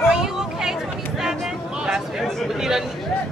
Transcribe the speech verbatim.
Are you okay, twenty-seven? That's it. We need a